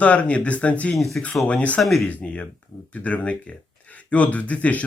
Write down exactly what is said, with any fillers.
Тарні, дистанційні, фіксовані, самі різні є підривники. І от в дві тисячі